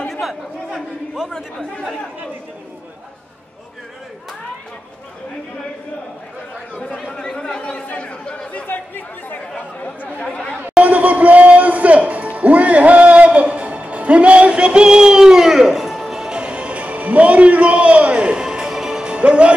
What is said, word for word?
Oh, Pradeep. Okay, ready. Thank you, guys. Please, sir, please, please, sir. Round of applause. We have Kunal Kapoor, Modi Roy, the right.